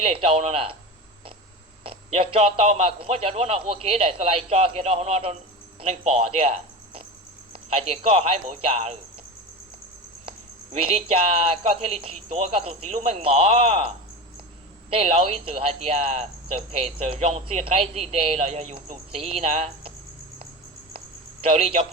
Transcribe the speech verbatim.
เลยเจ้าเนาะน่ะอย่าจอเตามาผมว่าจะรู้นะโอเคได้สไลด์จอเกี่ยวกับนอนนั่งปอเดียหายเดียก็หายหมูจ่าวิริจาก็เทลิชีตัวก็สุดสิลูกมึงหมอได้เราอีสื่อหายเดียเสือเพจเสือยงซีใครซีเดย์เราอย่าอยู่ตุสีนะเจ้าลี่จะ